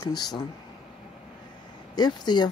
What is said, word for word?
concern. If the